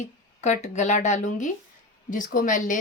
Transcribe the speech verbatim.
cut गला डालूंगी, जिसको मैं ले